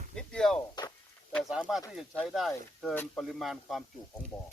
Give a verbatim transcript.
นิดเดียวแต่สามารถที่จะใช้ได้เกินปริมาณความจุของบ่อ